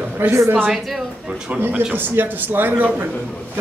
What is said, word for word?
Right here, Leslie. Slide it open. You, you, have to, you have to slide it open.